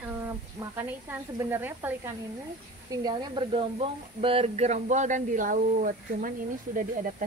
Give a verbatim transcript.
Uh, makanya ikan sebenarnya pelikan ini tinggalnya bergerombol, bergerombol dan di laut. Cuman ini sudah diadaptasi